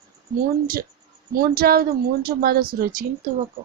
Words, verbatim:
மூன்று மூன்றாவது மூன்று மாத சுழற்சியின் துவக்கம்.